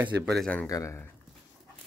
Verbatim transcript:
ऐसे परेशान कर रहा है।